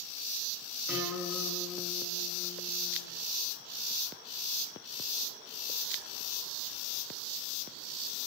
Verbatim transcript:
(no speech)